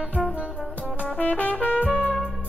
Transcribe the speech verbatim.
(no speech)